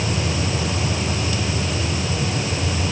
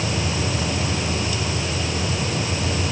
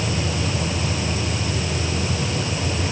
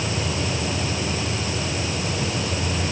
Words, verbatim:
(no speech)